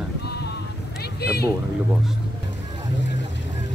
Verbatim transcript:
È buono il posto.